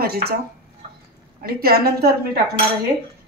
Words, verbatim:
भाजीचा आणि त्यानंतर मी टाकणार आहे